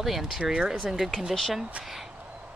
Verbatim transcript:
The interior is in good condition.